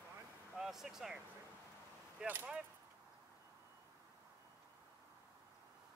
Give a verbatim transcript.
Uh, six iron. Yeah, five.